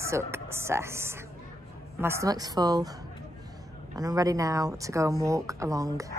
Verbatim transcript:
Success. My stomach's full and I'm ready now to go and walk along